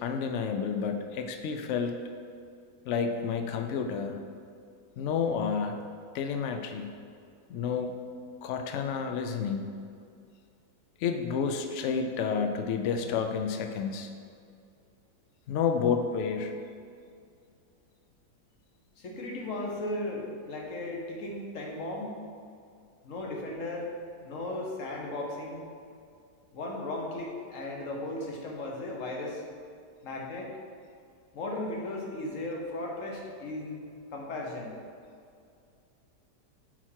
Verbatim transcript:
undeniable, but X P felt like my computer. No uh, telemetry, no Cortana listening. It boosts straight uh, to the desktop in seconds. No boatware. Security was uh, like a ticking time bomb. No defender, no sandboxing. One wrong click and the whole system was a virus magnet. Modern Windows is a fortress in comparison.